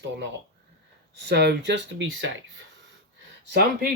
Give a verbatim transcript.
or not. So just to be safe. Some people